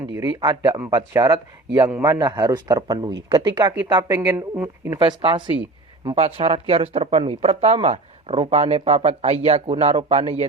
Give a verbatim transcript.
diri ada empat syarat yang mana harus terpenuhi. Ketika kita pengen investasi, empat syarat harus terpenuhi. Pertama, rupane papat ayakuna rupane yen